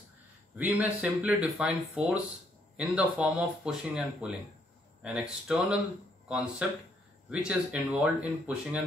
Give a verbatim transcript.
We may simply define force in the form of pushing and pulling, an external concept which is involved in pushing and